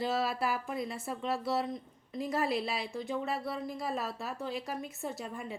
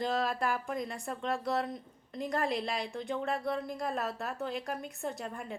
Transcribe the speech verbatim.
आता आपण आहे ना सगळा गर निघालेला आहे. तो जेवढा गर निघाला होता तो एका मिक्सरच्या भांड्यात